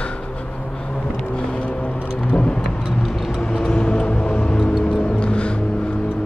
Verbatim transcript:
(no speech)